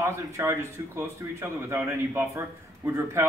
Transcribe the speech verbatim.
Positive charges too close to each other without any buffer would repel